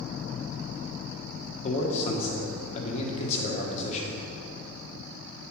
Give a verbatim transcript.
The word sunset, I begin to consider our position.